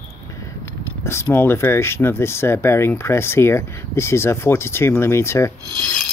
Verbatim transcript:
a smaller version of this uh, bearing press here. This is a forty-two millimeter